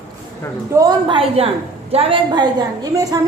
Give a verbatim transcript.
don भाईजान, जावेद भाईजान, ये मेरे सामने